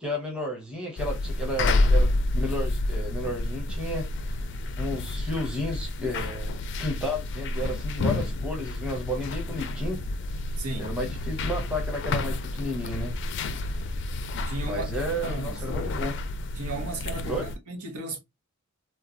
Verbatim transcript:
que era menorzinha, que ela, que ela era menor, é, menorzinha, tinha uns fiozinhos é, pintados dentro dela, assim, de várias cores, assim, umas bolinhas bem bonitinhas. Sim. Era mais difícil de matar aquela que era mais pequenininha, né? Tinha Mas uma... é, nossa, era muito bom. Tinha umas que eram completamente trans...